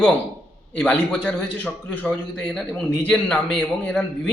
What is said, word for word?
এবং এই বালি প্রচার হয়েছে সক্রিয় সহযোগিতা এনার এবং নিজের নামে এবং এনার বিভিন্ন